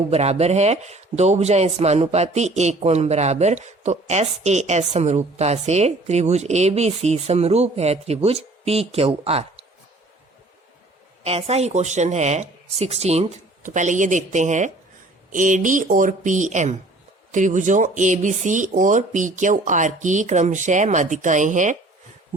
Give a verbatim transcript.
बराबर है, दो भुजाएं समानुपाती, एक कोण बराबर, तो एस ए एस समरूपता से त्रिभुज ए बी सी समरूप है त्रिभुज पी क्यू आर। ऐसा ही क्वेश्चन है सिक्सटीन्थ, तो पहले ये देखते हैं। ए डी और P M त्रिभुजों A B C और पी क्यू आर की क्रमशः माध्यिकाएं हैं।